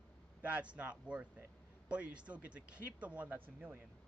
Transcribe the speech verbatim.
that's not worth it. But you still get to keep the one that's a million.